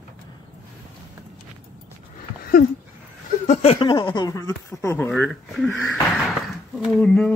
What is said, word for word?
I'm all over the floor. Oh no.